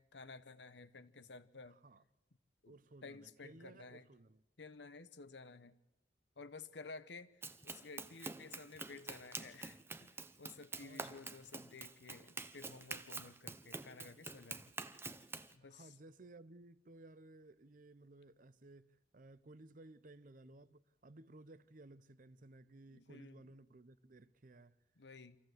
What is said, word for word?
खाना खाना है, फ्रेंड के साथ हाँ, और सो टाइम जाना है, स्पेंड खेलना है करना और है, सो जाना है। खेलना है, सो जाना है, और बस कर के उसके टीवी के सामने बैठ जाना है। वो सब टीवी हाँ शो जो सब देख के फिर होमवर्क होमवर्क करके खाना खा के सो जाना है बस। हाँ, जैसे अभी तो यार ये मतलब ऐसे कॉलेज का ही टाइम लगा लो आप। अभी प्रोजेक्ट की अलग से टेंशन है कि कॉलेज हम्म। वालों ने प्रोजेक्ट दे रखे हैं। वही।